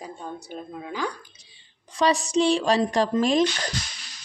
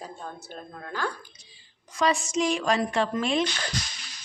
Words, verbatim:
ಅಂತ ಒಂದ್ಸಲ ನೋಡೋಣ. ಫಸ್ಟ್ಲಿ ಒಂದು ಕಪ್ ಮಿಲ್ಕ್,